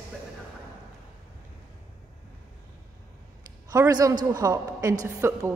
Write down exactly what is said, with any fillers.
equipment at home. Horizontal hop into football